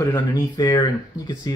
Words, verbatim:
put it underneath there, and you can see